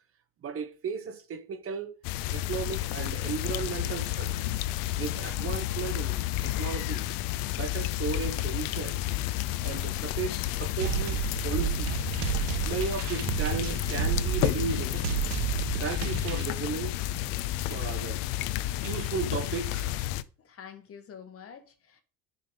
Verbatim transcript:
but it faces technical, economic, and environmental threats. With advancement in technology, better storage solutions, and support- supportive policy, many of these challenges can be reduced. Thank you for listening for our useful topic. Thank you so much.